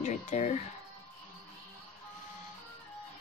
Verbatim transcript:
right there.